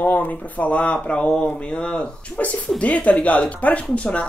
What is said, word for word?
homem pra falar pra homem, ah, tipo, vai se fuder, tá ligado? Para de condicionar